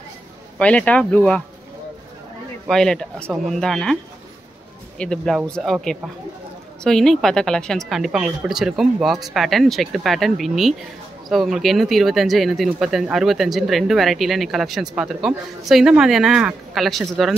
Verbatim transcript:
வயலட்டா ப்ளூவா? Violet. So முந்தான இது blouse. ஓகேப்பா. ஸோ இன்றைக்கி பார்த்தா கலெக்ஷன்ஸ் கண்டிப்பாக உங்களுக்கு பிடிச்சிருக்கும். பாக்ஸ் பேட்டர்ன், செக்டு பேட்டர்ன், பின்னி. ஸோ உங்களுக்கு எண்ணூற்றி இருபத்தஞ்சு எண்ணூற்றி முப்பத்தஞ்சு அறுபத்தஞ்சுன்னு ரெண்டு வெரைட்டியில் இன்றைக்கி கலெக்ஷன்ஸ் பார்த்துருக்கோம். ஸோ இந்த மாதிரியான கலெக்ஷன்ஸ் தொடர்ந்து